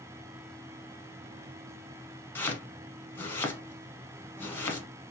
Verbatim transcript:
(no speech)